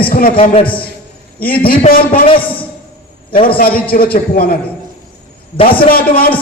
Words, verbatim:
తీసుకున్న కామ్రేడ్స్, ఈ దీపావళి బోనస్ ఎవరు సాధించారో చెప్పుమానండి. దసరా అడ్వాన్స్